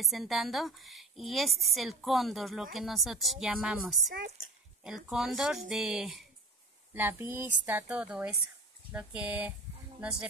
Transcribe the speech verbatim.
presentando, y este es el cóndor, lo que nosotros llamamos el cóndor de la vista, todo eso, lo que nos representa.